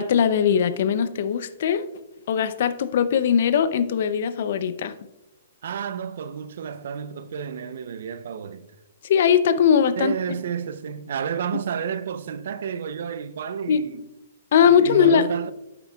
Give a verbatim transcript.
La bebida que menos te guste o gastar tu propio dinero en tu bebida favorita. Ah, no, por mucho gastar mi propio dinero en mi bebida favorita. Sí, ahí está como bastante. Sí, sí, sí, sí. A ver, vamos a ver el porcentaje, digo yo, igual. Y, sí. Ah, mucho y más no la...